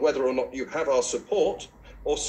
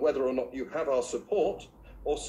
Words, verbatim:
whether or not you have our support or